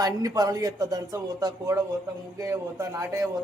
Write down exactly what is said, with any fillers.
అన్ని పనులు చేస్తా, దంచ పోతా, కూడ పోతా, ముగ్గే పోతా, నాటే పోతా.